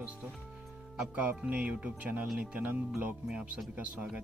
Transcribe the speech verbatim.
दोस्तों, आपका अपने YouTube चैनल नित्यानंद ब्लॉग में आप सभी का स्वागत